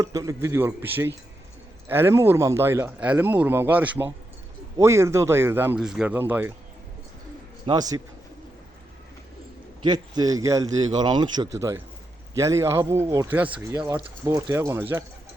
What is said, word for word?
dört dörtlük videoluk bir şey. Elimi vurmam dayla. Elimi vurmam, karışmam. O yerde o da yerde hem rüzgardan dayı. Nasip. Gitti geldi, karanlık çöktü dayı. Geliyor aha bu ortaya sıkıyor. Artık bu ortaya konacak.